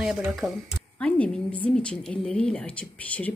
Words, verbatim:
bırakalım. Annemin bizim için elleriyle açıp pişirip